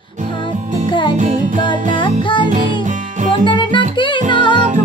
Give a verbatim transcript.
हाथ खाली गला खाली